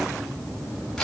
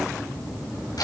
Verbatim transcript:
(no speech)